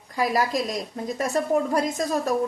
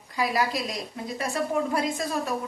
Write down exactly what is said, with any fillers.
खायला केले, म्हणजे तसं पोटभरीच होतं.